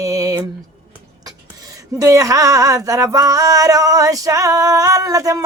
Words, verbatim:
দুই হাজার বারো সাল